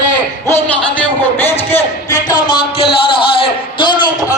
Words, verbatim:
वो महादेव को बेच के टेका मार के ला रहा है। दोनों